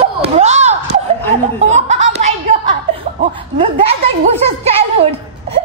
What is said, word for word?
Bro! I know this one. Oh my god! Oh, that's like Bush's childhood.